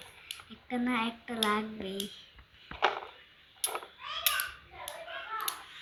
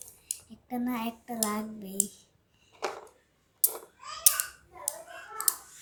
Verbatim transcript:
একটা না একটা লাগবেই।